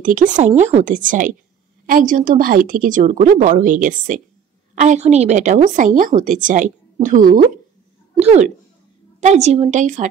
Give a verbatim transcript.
থেকে সাইয়া হতে চায়। একজন তো ভাই থেকে জোর করে বড় হয়ে গেছে, আর এখন এই বেটাও সাইয়া হতে চায়। ধুর ধুর, তার জীবনটাই ফাট